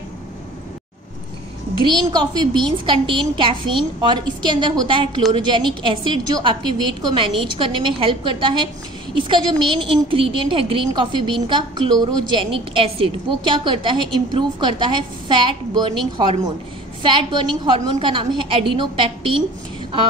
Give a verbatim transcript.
Green coffee beans contain caffeine और इसके अंदर होता है क्लोरोजेनिक एसिड जो आपके वेट को मैनेज करने में हेल्प करता है। इसका जो मेन इंग्रेडिएंट है ग्रीन कॉफी बीन का क्लोरोजेनिक एसिड, वो क्या करता है, इंप्रूव करता है fat burning hormone. Fat burning hormone का नाम है एडिनोपेक्टिन।